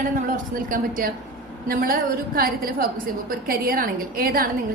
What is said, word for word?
നമ്മൾ ഉറച്ചു നിൽക്കാൻ പറ്റുക? നമ്മളെ ഒരു കാര്യത്തിൽ ഫോക്കസ് ചെയ്യുമ്പോൾ, ഇപ്പോൾ ഒരു കരിയർ ആണെങ്കിൽ ഏതാണ് നിങ്ങൾ